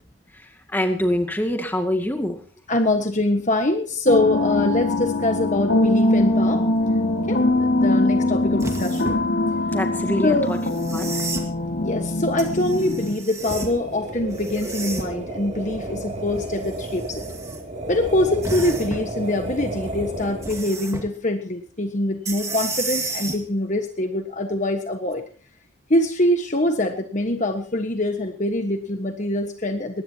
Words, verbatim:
I'm doing great. How are you? I'm also doing fine. So uh, let's discuss about belief and power. Okay, the next topic of discussion. That's really a thoughtful one. So yes, so I strongly believe that power often begins in the mind, and belief is the first step that shapes it. When a person truly believes in their ability, they start behaving differently, speaking with more confidence, and taking risks they would otherwise avoid. History shows us that many powerful leaders had very little material strength at the